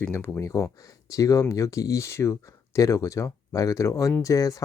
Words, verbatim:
있는 부분이고 지금 여기 이슈대로 그죠? 말 그대로 언제